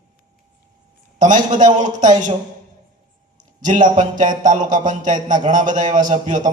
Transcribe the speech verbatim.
તમે જ બધા ઓળખતા હશો. જિલ્લા પંચાયત, તાલુકા પંચાયતના ઘણા બધા એવા સભ્યો